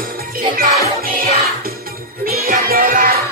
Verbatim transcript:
Cinta rupiah, miliar dolar.